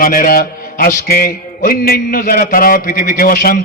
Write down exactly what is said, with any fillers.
আজকে অন্যান্য যারা তারাও পৃথিবীতে অশান্তি